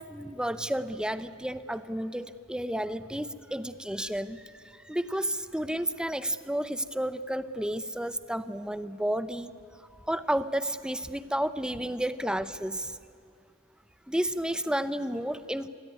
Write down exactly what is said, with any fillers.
virtual reality and augmented realities education because students can explore historical places, the human body, or outer space without leaving their classes. This makes learning more